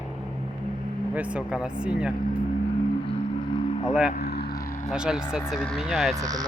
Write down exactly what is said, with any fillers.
висилка насіння. Але, на жаль, все це відміняється, тому